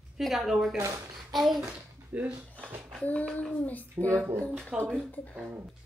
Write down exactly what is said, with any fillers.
You gotta go work out. I. Yes. Um, Mister Kobe.